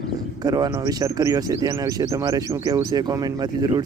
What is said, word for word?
કરવાનો વિચાર કર્યો છે તેના વિશે તમારે શું કહેવું છે કોમેન્ટમાંથી જરૂર